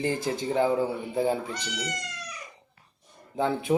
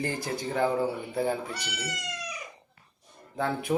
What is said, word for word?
చర్చికి రావడం వింతగా అనిపించింది. దాన్ని చూ